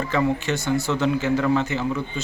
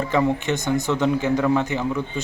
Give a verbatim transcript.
મુખ્ય સંશોધન કેન્દ્રમાંથી અમૃત